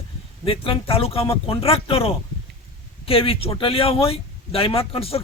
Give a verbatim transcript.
નેત્રંગ તાલુકામાં કોન્ટ્રાક્ટરો કે એવી ચોટલિયા હોય, દાયમા કન્સ્ટ્રક્શન